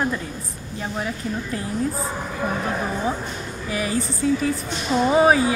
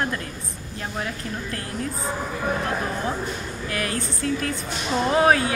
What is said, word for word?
xadrez. E agora aqui no tênis, com o Dodô, é, isso se intensificou e